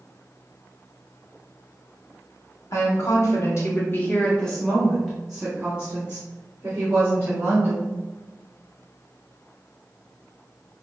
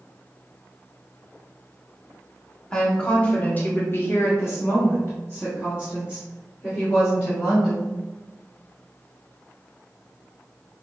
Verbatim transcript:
"I am confident he would be here at this moment," said Constance, "if he wasn't in London."